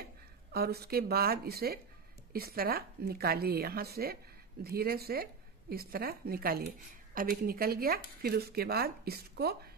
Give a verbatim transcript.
और उसके बाद इसे इस तरह निकालिए, यहाँ से धीरे से इस तरह निकालिए। अब एक निकल गया, फिर उसके बाद इसको